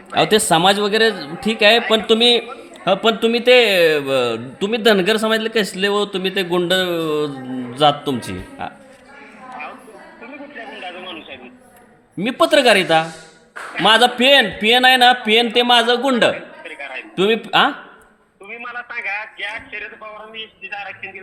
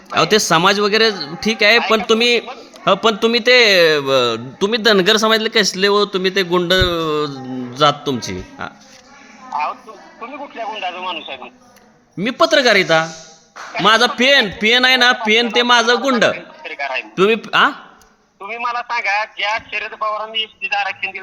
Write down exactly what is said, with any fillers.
अहो ते समाज वगैरे ठीक आहे, पण तुम्ही पण तुम्ही ते तुम्ही धनगर समाजले कसले हो, तुम्ही ते गुंड जात तुमची. तुम्ही कुठल्या गुंडाचा माणूस आहे? मी पत्रकारिता, माझा पेन पेन आहे ना, पेन ते माझं गुंड. तुम्ही हा तुम्ही मला सांगा, ज्या शरद पवारांनी एसटीचं आरक्षण